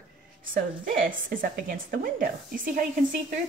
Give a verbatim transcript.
So this is up against the window. You see how you can see through